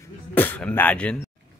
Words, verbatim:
Imagine.